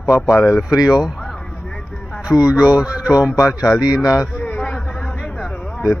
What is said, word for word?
Para el frío, chullos, chompas, chalinas, de